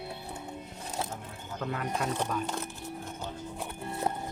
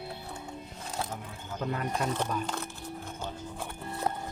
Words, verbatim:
ประมาณพันกว่าบาท